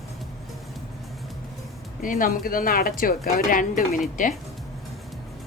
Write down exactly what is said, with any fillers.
ഇനി നമുക്കിതൊന്ന് അടച്ചു വെക്കാം ഒരു രണ്ട് മിനിറ്റ്.